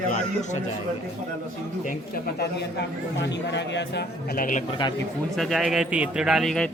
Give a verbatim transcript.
द्वार को सजाया गया। टैंक का बता दिया था, पानी भरा गया था, अलग अलग प्रकार के फूल सजाए गए थे, इत्र डाले गए थे।